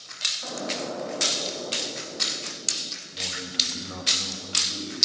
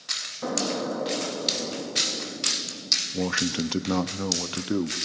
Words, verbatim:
Washington did not know what to do.